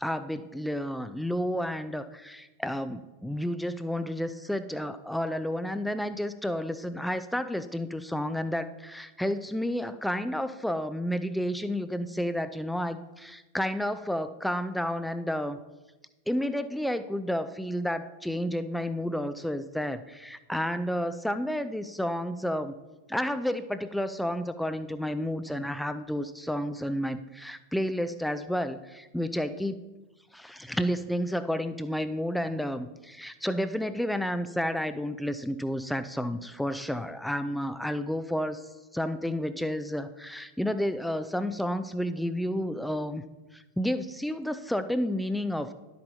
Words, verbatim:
a bit uh, low, and uh, um, you just want to just sit uh, all alone, and then I just uh, listen I start listening to song, and that helps me a kind of uh, meditation, you can say that, you know I kind of uh, calm down, and uh, immediately I could uh, feel that change in my mood also is there. And uh, somewhere these songs, um, I have very particular songs according to my moods, and I have those songs on my playlist as well, which I keep listenings according to my mood. And um, so definitely when I'm sad, I don't listen to sad songs for sure. i'm uh, I'll go for something which is uh, you know they, uh, some songs will give you um, gives you the certain meaning of